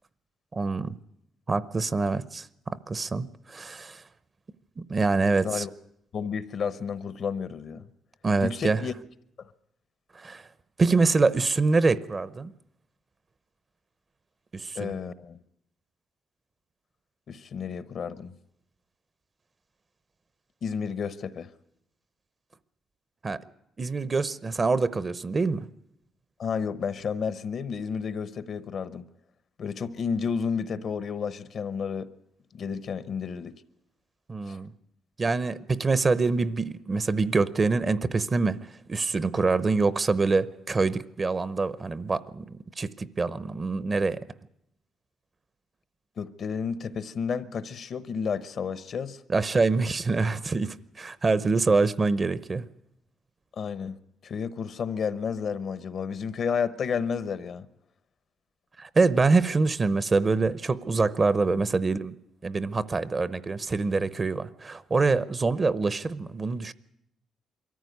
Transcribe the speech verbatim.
Hmm, haklısın, evet. Haklısın. Yani Biz de evet. hala zombi istilasından kurtulamıyoruz ya. Evet, Yüksek bir yer. gel. Peki mesela üssünü nereye kurardın? Üssün. Ee, Üssü nereye kurardım? İzmir Göztepe. Ha, İzmir Göz... Ha, sen orada kalıyorsun değil mi? Ha yok, ben şu an Mersin'deyim de İzmir'de Göztepe'ye kurardım. Böyle çok ince uzun bir tepe, oraya ulaşırken onları gelirken indirirdik. Hmm. Yani peki mesela diyelim bir, bir mesela bir gökdelenin en tepesine mi üstünü kurardın, yoksa böyle köylük bir alanda, hani ba- çiftlik bir alanda mı? Nereye yani? Gökdelenin tepesinden kaçış yok, illaki savaşacağız. Aşağı inmek için evet. Her türlü savaşman gerekiyor. Aynen. Köye kursam gelmezler mi acaba? Bizim köye hayatta gelmezler ya. Evet, ben hep şunu düşünüyorum, mesela böyle çok uzaklarda, böyle mesela diyelim ya benim Hatay'da örnek veriyorum Serindere köyü var. Oraya zombiler ulaşır mı? Bunu düşün.